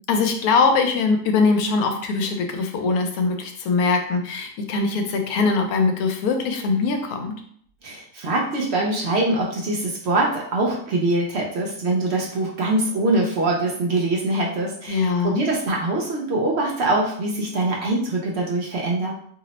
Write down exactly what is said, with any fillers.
Also, ich glaube, ich, ähm, übernehme schon oft typische Begriffe, ohne es dann wirklich zu merken. Wie kann ich jetzt erkennen, ob ein Begriff wirklich von mir kommt? Frag dich beim Schreiben, ob du dieses Wort auch gewählt hättest, wenn du das Buch ganz ohne Vorwissen gelesen hättest. Ja. Probier das mal aus und beobachte auch, wie sich deine Eindrücke dadurch verändern.